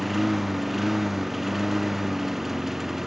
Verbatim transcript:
(no speech)